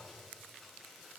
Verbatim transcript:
(no speech)